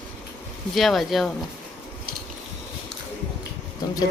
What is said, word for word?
जेवा जेवा मग तुमच्या